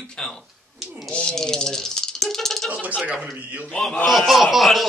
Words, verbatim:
count. Ooh, Jesus. That looks like I'm going to be yielding. Oh, my. Oh,